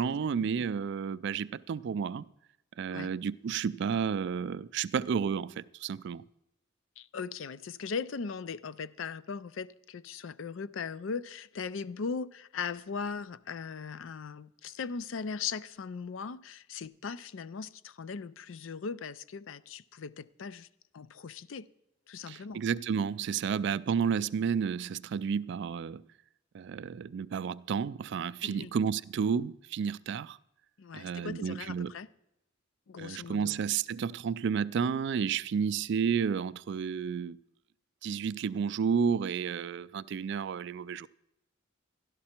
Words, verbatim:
Non, mais heu, bah, j'ai pas de temps pour moi. Ouais. Heu, du coup, je suis pas, heu, je suis pas heureux, en fait, tout simplement. OK, ouais, c'est ce que j'allais te demander, en fait, par rapport au fait que tu sois heureux, pas heureux. Tu avais beau avoir, heu, un très bon salaire chaque fin de mois, c'est pas finalement ce qui te rendait le plus heureux parce que, bah, tu pouvais peut-être pas juste en profiter, tout simplement. Exactement, c'est ça. Bah, pendant la semaine, heu, ça se traduit par, heu heu, ne pas avoir de temps, enfin, Mmh fini mh. commencer tôt, finir tard. Ouais, c'était Heu, quoi tes donc horaires à peu heu près? heu, je Grosso commençais modo? à sept heures trente le matin et je finissais, heu, entre, heu, dix-huit les bons jours et heu, vingt et une heures, heu, les mauvais jours.